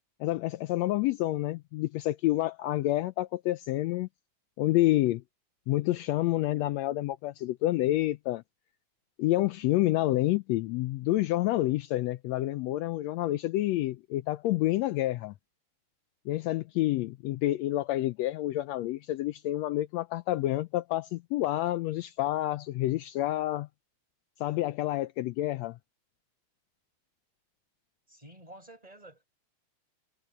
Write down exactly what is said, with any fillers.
essa, essa, essa nova visão, né? De pensar que uma, a guerra está acontecendo onde muitos chamam, né, da maior democracia do planeta. E é um filme na lente dos jornalistas, né? Que Wagner Moura é um jornalista de... Ele está cobrindo a guerra. E a gente sabe que em, pe- em locais de guerra, os jornalistas eles têm uma, meio que uma carta branca para circular nos espaços, registrar, sabe? Aquela ética de guerra. Sim, com certeza.